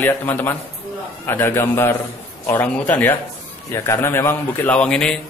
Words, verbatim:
Lihat teman-teman, ada gambar orangutan ya. Ya karena memang Bukit Lawang ini